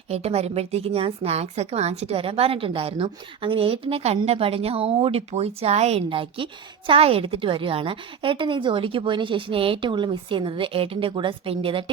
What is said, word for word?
ഏട്ടൻ വരുമ്പോഴത്തേക്ക് ഞാൻ സ്നാക്സൊക്കെ വാങ്ങിച്ചിട്ട് വരാൻ പറഞ്ഞിട്ടുണ്ടായിരുന്നു. അങ്ങനെ ഏട്ടനെ കണ്ടപാടെ ഞാൻ ഓടിപ്പോയി ചായ ഉണ്ടാക്കി ചായ എടുത്തിട്ട് വരികയാണ്. ഏട്ടൻ ഈ ജോലിക്ക് പോയതിന് ശേഷം ഏറ്റവും കൂടുതൽ മിസ് ചെയ്യുന്നത് ഏട്ടൻ്റെ കൂടെ സ്പെൻഡ് ചെയ്ത